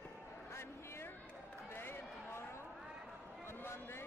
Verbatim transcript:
I'm here today and tomorrow on Monday